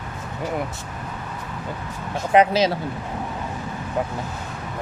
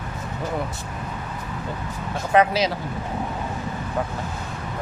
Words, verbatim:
Oo. Oh, nakapark na yan. Park na.